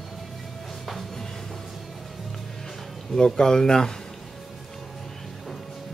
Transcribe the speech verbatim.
Lokalna